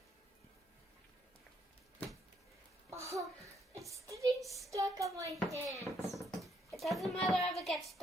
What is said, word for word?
Oh, it's getting stuck on my hands. It doesn't matter if it gets stuck.